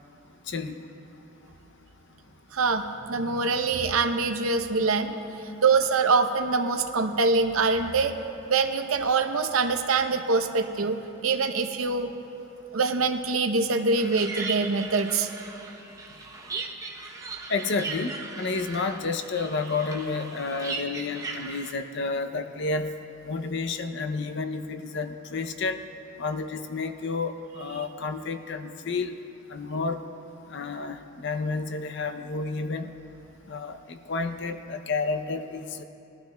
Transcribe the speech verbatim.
Chennai. Huh, the morally ambiguous villain. Those are often the most compelling, aren't they? When you can almost understand the perspective, even if you vehemently disagree with their methods. Exactly, and he's not just uh, the cotton uh, rebellion, and he's at uh, the clear motivation, and even if it is a twisted, or that is make you uh, conflict and feel and more uh, than once that have you even uh, acquainted the character is.